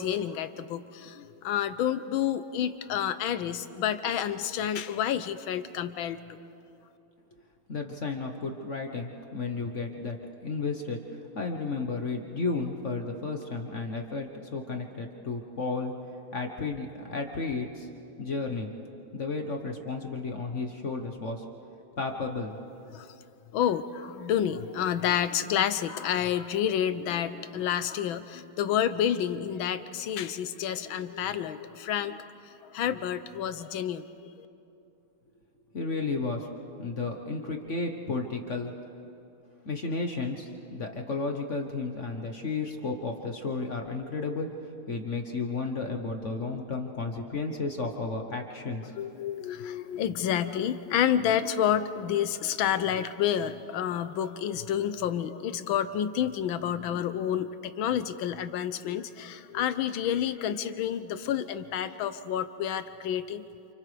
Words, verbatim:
yelling at the book. Uh, don't do it, uh, Aris, but I understand why he felt compelled to. That's a sign of good writing when you get that invested. I remember read Dune for the first time and I felt so connected to Paul Atreides' Atreides' journey. The weight of responsibility on his shoulders was palpable. Oh, Duni, uh, that's classic. I reread that last year. The world building in that series is just unparalleled. Frank Herbert was genuine. He really was. The intricate political machinations, the ecological themes, and the sheer scope of the story are incredible. It makes you wonder about the long term consequences of our actions. Exactly, and that's what this Starlight Wear uh, book is doing for me. It's got me thinking about our own technological advancements. Are we really considering the full impact of what we are creating?